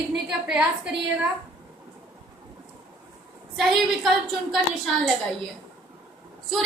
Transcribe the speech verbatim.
लिखने का प्रयास करिएगा। सही विकल्प चुनकर निशान लगाइए।